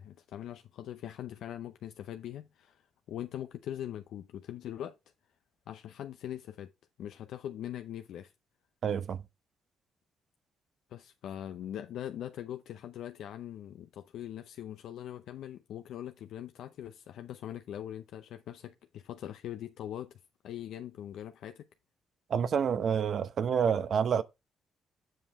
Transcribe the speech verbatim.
انت بتعملها عشان خاطر في حد فعلا ممكن يستفاد بيها، وانت ممكن تبذل مجهود وتبذل وقت عشان حد تاني يستفاد، مش هتاخد منها جنيه في الاخر. ايوه فاهم. بس فده ده ده تجربتي لحد دلوقتي عن تطوير نفسي، وان شاء الله انا بكمل. وممكن اقول لك البلان بتاعتي، بس احب اسمع منك الاول. انت شايف نفسك الفتره الاخيره دي اتطورت في اي جانب من جوانب حياتك؟ أما مثلا آه، خليني اعلق